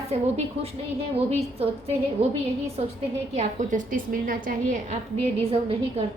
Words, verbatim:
से वो भी खुश नहीं है, वो भी सोचते हैं वो भी यही सोचते हैं कि आपको जस्टिस मिलना चाहिए, आप ये डिज़र्व नहीं करते।